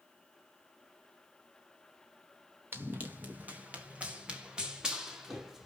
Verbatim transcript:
(no speech)